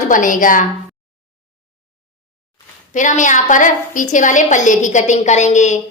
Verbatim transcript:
बनेगा। फिर हम यहाँ पर पीछे वाले पल्ले की कटिंग करेंगे।